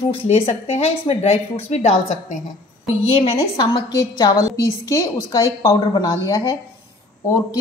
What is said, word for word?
Fruits ले सकते हैं, इसमें ड्राई फ्रूट्स भी डाल सकते हैं। तो ये मैंने सामक के चावल पीस के उसका एक पाउडर बना लिया है और